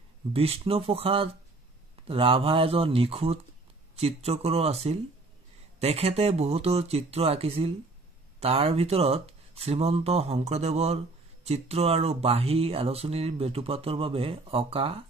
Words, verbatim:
বিষ্ণুপ্ৰসাদ ৰাভা এজন নিখুঁত চিত্ৰকৰ আছিল। তেখেতে বহুতো চিত্ৰ আঁকিছিল। তাৰ ভিতৰত শ্ৰীমন্ত শংকৰদেৱৰ চিত্ৰ আৰু বাঁহী আলোচনীৰ বেটুপাতৰ বাবে অঁকা